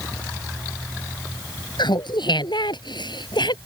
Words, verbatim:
Oh, yeah, that, that